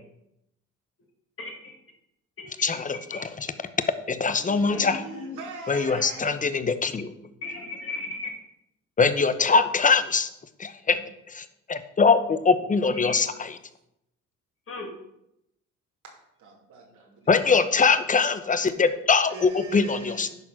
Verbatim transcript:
Child of God, it does not matter when you are standing in the queue. When your time comes, a door will open on your side. When your time comes, I said the door will open on your side.